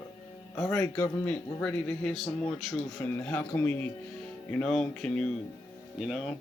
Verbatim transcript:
all right, government, we're ready to hear some more truth, and how can we, you know, can you, you know,